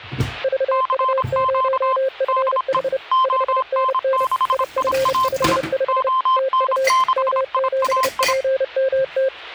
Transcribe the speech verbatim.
(no speech)